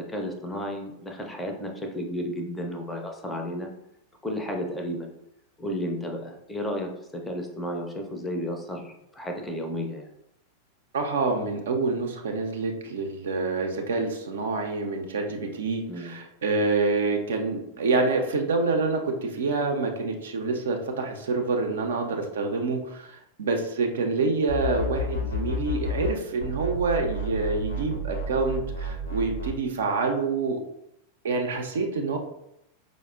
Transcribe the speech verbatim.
الذكاء الاصطناعي دخل حياتنا بشكل كبير جدا وبقى يأثر علينا في كل حاجة تقريبا. قول لي انت بقى ايه رأيك في الذكاء الاصطناعي وشايفه ازاي بيأثر في حياتك اليومية يعني؟ صراحة من أول نسخة نزلت للذكاء الاصطناعي من شات جي بي تي. مم. آه، كان يعني في الدولة اللي أنا كنت فيها ما كانتش لسه اتفتح السيرفر إن أنا أقدر أستخدمه. بس كان ليا واحد زميلي عرف إن هو ي- يجيب أكاونت ويبتدي يفعله. يعني حسيت إن هو